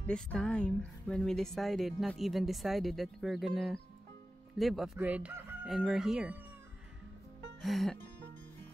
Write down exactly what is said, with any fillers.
this time when we decided, not even decided, that we're gonna live off-grid, and we're here.